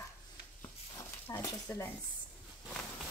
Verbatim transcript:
adjust the lens.